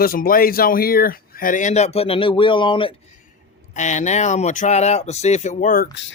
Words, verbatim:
Put some blades on here. Had to end up putting a new wheel on it. And now I'm going to try it out to see if it works.